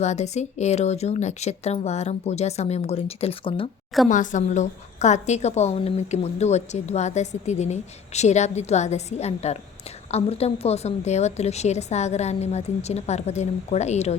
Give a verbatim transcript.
ద్వాదశి ఏ రోజు, నక్షత్రం, వారం, పూజా సమయం గురించి తెలుసుకుందాం. కార్తీక మాసంలో కార్తీక పౌర్ణమికి ముందు వచ్చే ద్వాదశి తిథిని క్షీరాబ్ది ద్వాదశి అంటారు. అమృతం కోసం దేవతలు క్షీరసాగరాన్ని మథించిన పర్వదినం కూడా ఈరోజు.